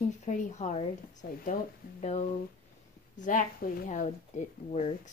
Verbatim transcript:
seems pretty hard, so I don't know exactly how it works.